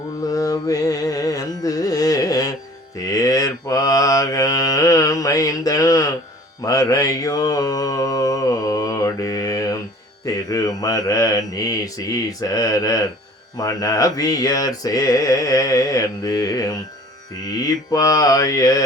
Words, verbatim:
உலவேந்து தேர்ப்பாக மைந்தன் மறையோடு திருமரணி சீசரர் மணவியர் சேர்ந்து தீப்பாய